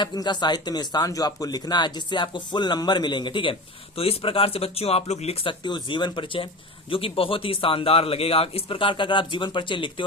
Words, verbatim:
इनका साहित्य में स्थान जो आपको लिखना है, जिससे आपको फुल नंबर मिलेंगे। ठीक है, तो इस प्रकार से बच्चों आप लोग लिख सकते हो जीवन परिचय, जो कि बहुत ही शानदार लगेगा। इस प्रकार का अगर आप जीवन परिचय लिखते हो